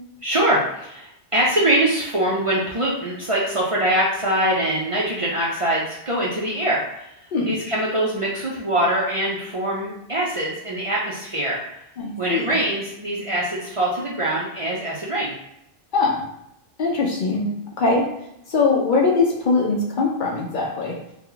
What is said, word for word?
Sure. Acid rain is formed when pollutants like sulfur dioxide and nitrogen oxides go into the air. Hmm. These chemicals mix with water and form acids in the atmosphere. I When it see. rains, these acids fall to the ground as acid rain. Huh. Interesting. Okay. So where do these pollutants come from exactly?